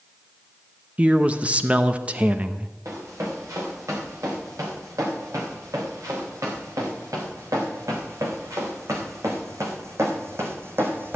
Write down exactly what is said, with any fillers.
Here was the smell of tanning.